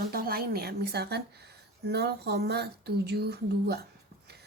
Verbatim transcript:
Contoh lainnya, misalkan nol koma tujuh dua.